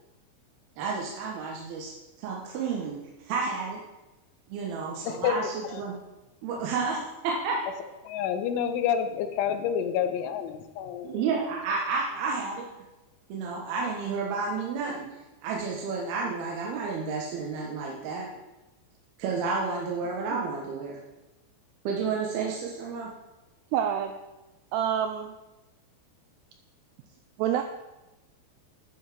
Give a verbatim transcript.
I just I watched this come clean. I had it, you know. So I switched one. Well, huh? Yeah, you know, we gotta accountability. We gotta be honest. Um, Yeah, I, I, I, I had it. You know, I didn't need her buy me nothing. I just wasn't. I'm like, I'm not investing in nothing like that because I wanted to wear what I wanted to wear. What you want to say, Sister Mom? Hi. Um, when I